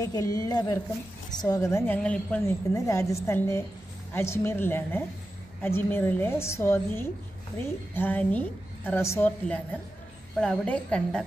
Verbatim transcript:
എല്ലാവർക്കും സ്വാഗതം. ഞങ്ങളിപ്പോൾ നിൽക്കുന്നത് രാജസ്ഥാനിലെ അജ്മീറിലാണ്. അജ്മീറിലെ സ്വതി ധാനി റിസോർട്ടിലാണ്. അപ്പോൾ അവിടെ കണ്ട